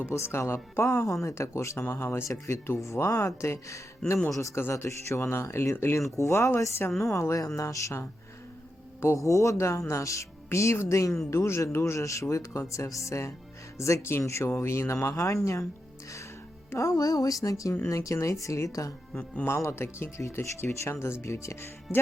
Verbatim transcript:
Випускала пагони, також намагалася квітувати. Не можу сказати, що вона лінкувалася, ну, але наша погода, наш південь дуже-дуже швидко це все закінчував її намагання. Але ось на кінець літа мала такі квіточки від Chanda's Beauty.